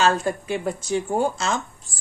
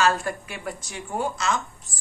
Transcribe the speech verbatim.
साल तक के बच्चे को आप